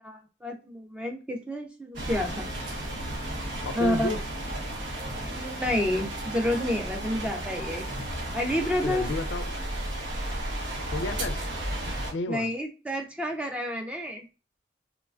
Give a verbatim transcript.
ताकत मूवमेंट किसने शुरू किया था? अ, ऑप्शन दो। नहीं, ज़रूरत नहीं है, वैसे मुझे आता है ये। अली ब्रदर्स? जल्दी बताओ। हो गया सच? नहीं हुआ? नहीं, सर्च कहाँ करा है मैंने?